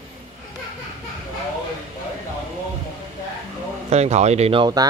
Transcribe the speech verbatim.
Cái điện thoại Reno tám